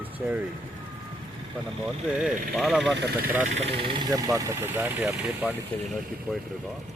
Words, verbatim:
சரி, இப்போ நம்ம வந்து பாலவாக்கத்தை கிராஸ் பண்ணி ஈஞ்சம்பாக்கத்தை தாண்டி அப்படியே பாண்டிச்சேரி நோக்கி போயிட்டுருக்கோம்.